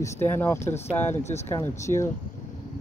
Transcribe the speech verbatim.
You stand off to the side and just kind of chill.